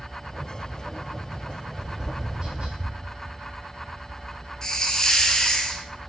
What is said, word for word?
(no speech)